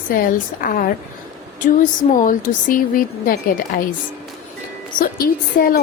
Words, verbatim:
cells are too small to see with naked eyes. So each cell